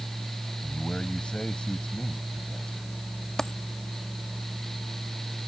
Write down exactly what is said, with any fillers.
Anywhere you say suits me, Professor.